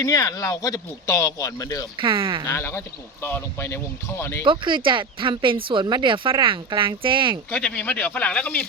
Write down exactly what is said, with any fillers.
ทีเนี้ยเราก็จะปลูกตอก่อนเหมือนเดิมนะเราก็จะปลูกตอลงไปในวงท่อนี้ก็คือจะทำเป็นสวนมะเดื่อฝรั่งกลางแจ้งก็จะมีมะเดื่อฝรั่งแล้วก็มี